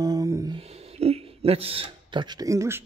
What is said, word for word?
Um, let's touch the English.